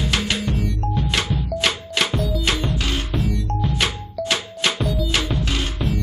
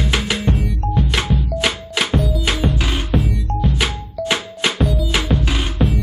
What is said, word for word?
(no speech)